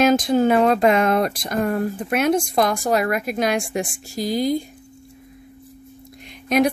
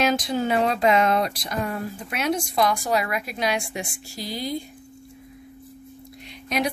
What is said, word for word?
And to know about, um, the brand is Fossil. I recognize this key. And it's